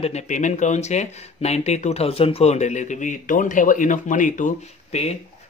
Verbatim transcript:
અને પેમેન્ટ કરવાનું છે ninety two thousand four hundred એટલે કે we don't have enough money to pay